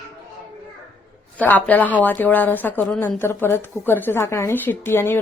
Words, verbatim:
तर आपल्याला हवा तेवढा रसा करून नंतर परत कुकरच्या झाकणाने शिट्टी आणि